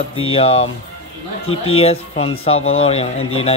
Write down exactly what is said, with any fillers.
The um, T P S from Salvadorian in the United